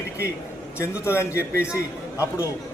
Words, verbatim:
చెందుతుందని చెప్పేసి అప్పుడు